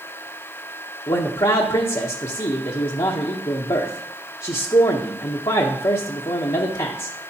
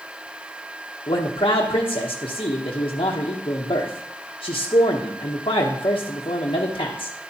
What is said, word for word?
When the proud princess perceived that he was not her equal in birth, she scorned him and required him first to perform another task,